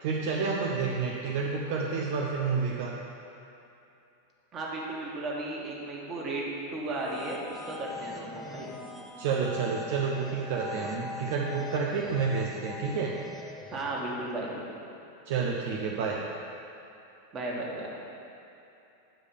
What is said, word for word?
फिर चले अपन देखने, टिकट बुक करते इस बार फिर मूवी का। हाँ बिल्कुल बिल्कुल, अभी एक मई को रेड टू आ रही है, उसका करते हैं दोनों भाई। चलो चलो चलो, बुकिंग करते हैं हम, टिकट बुक करके तुम्हें भेजते हैं, ठीक है। हाँ बिल्कुल भाई बिल्कुल। चलो ठीक है, बाय। Bye bye bye.